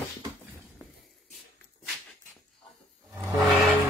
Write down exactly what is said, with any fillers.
(no speech)